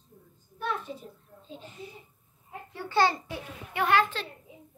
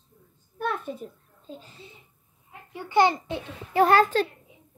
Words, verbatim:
You have to do it. You can, you have to